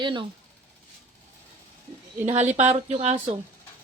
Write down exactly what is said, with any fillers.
Ayun o. Inahaliparot yung aso.